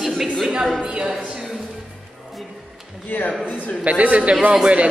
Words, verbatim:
Mixing up the uh, two. Yeah, but these are. But this is the room where they